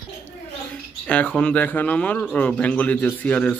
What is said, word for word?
এখন দেখেন আমার বেঙ্গলি যে সিআরের